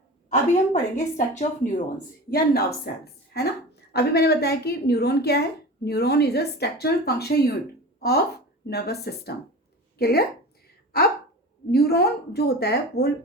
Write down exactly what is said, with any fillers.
अभी हम पढ़ेंगे स्ट्रक्चर ऑफ न्यूरॉन्स या नर्व सेल्स, है ना। अभी मैंने बताया कि न्यूरॉन क्या है, neuron is a structural function unit of nervous system, clear. अब न्यूरॉन जो होता है वो